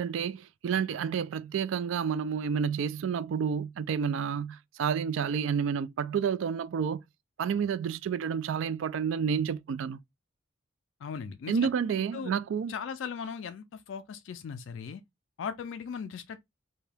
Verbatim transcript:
అంటే ఇలాంటి అంటే ప్రత్యేకంగా మనము ఏమైనా చేస్తున్నప్పుడు అంటే ఏమైనా సాధించాలి అని మనం పట్టుదలతో ఉన్నప్పుడు పని మీద దృష్టి పెట్టడం చాలా ఇంపార్టెంట్ అని నేను చెప్పుకుంటాను. అవునండి. నిజంగా. ఎందుకంటే ఇప్పుడు నాకు చాలా సార్లు మనం ఎంత ఫోకస్ చేసినా సరే, ఆటోమేటిక్‌గా మనం డిస్ట్రాక్ట్